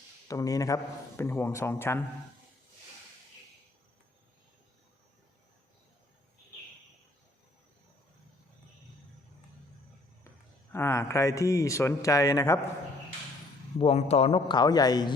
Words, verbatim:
ตรงนี้นะครับเป็นห่วงสองชั้นอ่าใครที่สนใจนะครับบ่วงต่อนกเขาใหญ่